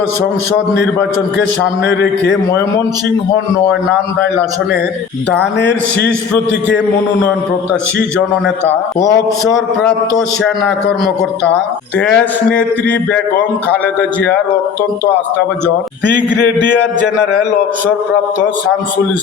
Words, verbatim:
সংসদ নির্বাচনকে সামনে রেখে ময়মনসিংহ নয় নান্দাইল আসনের ধানের শীষ প্রতীকে মনোনয়ন প্রত্যাশী জননেতা ও অবসরপ্রাপ্ত সেনা কর্মকর্তা দেশ নেত্রী বেগম খালেদা জিয়ার অত্যন্ত আস্থাভাজন ব্রিগেডিয়ার জেনারেল অবসরপ্রাপ্ত শামসুল